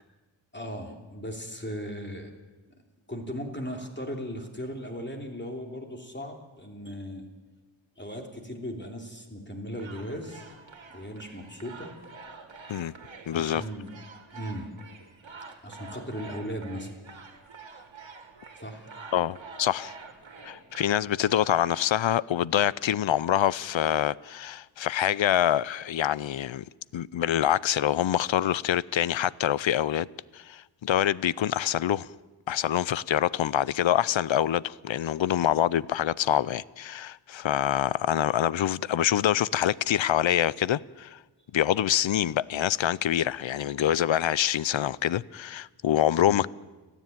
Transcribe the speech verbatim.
اه بس آه، كنت ممكن اختار الاختيار الاولاني اللي هو برضو الصعب، ان اوقات كتير بيبقى ناس مكملة الجواز وهي مش مبسوطة امم بالظبط. عشان مم. عشان خاطر الاولاد مثلا. صح. اه صح. في ناس بتضغط على نفسها وبتضيع كتير من عمرها في في حاجة يعني. بالعكس، لو هم اختاروا الاختيار التاني حتى لو في أولاد، ده وارد بيكون أحسن لهم، أحسن لهم في اختياراتهم بعد كده، وأحسن لأولادهم، لأن وجودهم مع بعض بيبقى حاجات صعبة يعني. فأنا أنا بشوف بشوف ده، وشفت حالات كتير حواليا كده بيقعدوا بالسنين بقى، يعني ناس كمان كبيرة يعني متجوزة بقى لها عشرين سنة وكده، وعمرهم ما